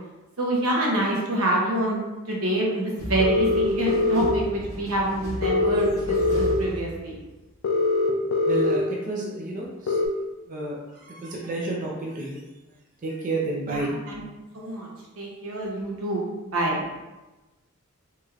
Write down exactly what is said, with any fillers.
So, yeah, nice to have you on today with this very serious topic which we have never discussed previously. Well, uh, it was, you know, s- uh, it was a pleasure talking to you. Take care then. Yeah, Bye. thank you so much. Take care. You too. Bye.